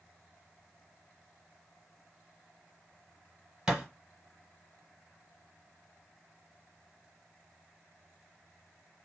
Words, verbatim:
(no speech)